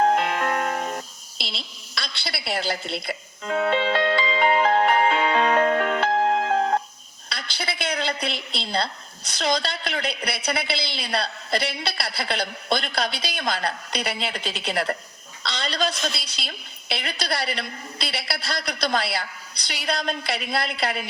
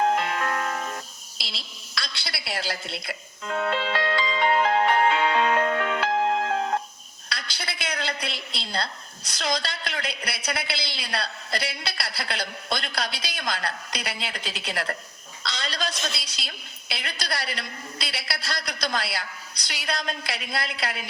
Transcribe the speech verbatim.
ഇനി അക്ഷര കേരളത്തിലേക്ക്. അക്ഷര കേരളത്തിൽ ഇന്ന് ശ്രോതാക്കളുടെ രചനകളിൽ നിന്ന് രണ്ട് കഥകളും ഒരു കവിതയുമാണ് തിരഞ്ഞെടുത്തിരിക്കുന്നത്. ആലുവ സ്വദേശിയും എഴുത്തുകാരനും തിരക്കഥാകൃത്തുമായ ശ്രീരാമൻ കരിങ്ങാലിക്കാരൻ